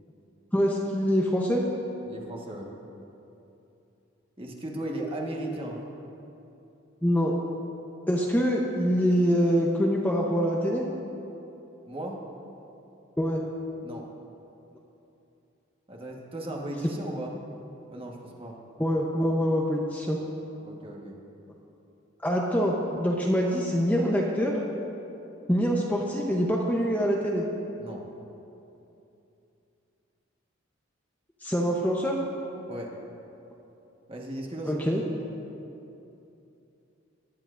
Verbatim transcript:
Toi, est-ce qu'il est français? Il est français, ouais. Est-ce que toi, il est américain? Non. Est-ce que il est euh, connu par rapport à la télé? Moi? Ouais. Non. Attends, toi, c'est un C'est- politicien ou pas? Ah non, je pense pas. Ouais, ouais, ouais, ouais, politicien. Ok, ok. Attends, donc tu m'as dit c'est ni un acteur, ni un sportif, et il n'est pas connu à la télé. Non. C'est un influenceur? Ouais. Vas-y, est-ce que dans cette... Ok.